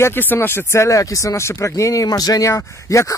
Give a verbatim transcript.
Jakie są nasze cele, jakie są nasze pragnienia i marzenia, jak